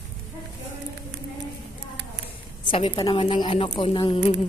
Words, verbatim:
Sabi pa naman ng ano ko ng